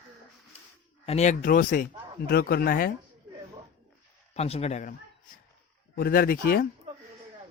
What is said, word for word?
यानी एक ड्रॉ से ड्रॉ करना है फंक्शन का डायग्राम। और इधर देखिए